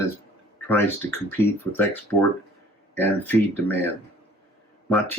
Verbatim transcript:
tries to compete with export and feed demand. Mati